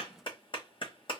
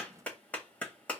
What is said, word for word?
(no speech)